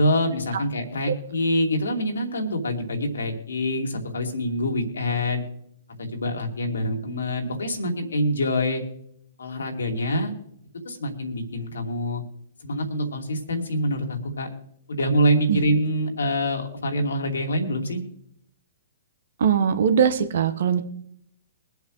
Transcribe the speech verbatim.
misalkan kayak trekking, itu kan menyenangkan tuh pagi-pagi trekking satu kali seminggu weekend, atau coba latihan bareng temen, pokoknya semakin enjoy olahraganya, itu tuh semakin bikin kamu semangat untuk konsisten sih menurut aku, Kak. Udah mulai mikirin, eee, varian olahraga yang lain belum sih? Oh, udah sih, Kak, kalau